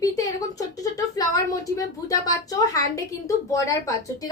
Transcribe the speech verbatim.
পিতে এরকম ছোট্ট ছোট্ট ফ্লাওয়ার মোটিভে বুটা পাচ্ছ, হ্যান্ডে কিন্তু বর্ডার পাচ্ছ, ঠিক